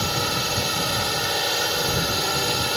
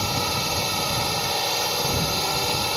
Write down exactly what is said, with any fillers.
(no speech)